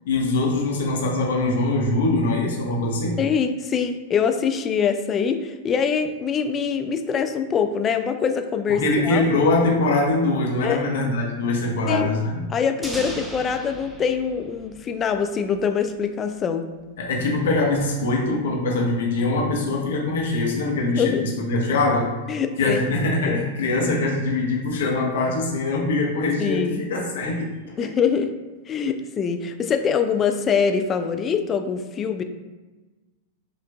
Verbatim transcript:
E os outros vão ser lançados agora em junho, julho, não é isso? Alguma coisa assim? Sim, sim, eu assisti essa aí, e aí me, me, me estressa um pouco, né? Uma coisa Porque ele comercial. quebrou a temporada em duas, não era É, verdade duas sim. temporadas, né? Aí a primeira temporada não tem um, um final, assim, não tem uma explicação. É, é tipo pegar biscoito, quando o pessoal dividir, uma pessoa fica com recheio. Você lembra aquele recheio de biscoito recheado? Que a Sim, criança gosta de dividir puxando a parte assim, não fica com recheio e sim. fica sem. Sim. Você tem alguma série favorita, algum filme?